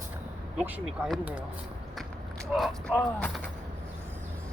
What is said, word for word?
욕심이 가했네요. 아, 아.